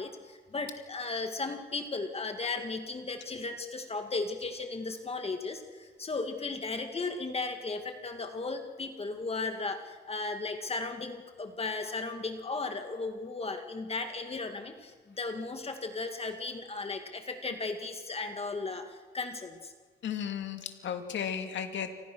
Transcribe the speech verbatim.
age. But uh, some people, uh, they are making their children to stop the education in the small ages, so it will directly or indirectly affect on the whole people who are uh, uh, like surrounding uh, by- surrounding or who who are in that environment. The most of the girls have been uh, like affected by these and all uh, concerns. Mm-hmm. Okay, I get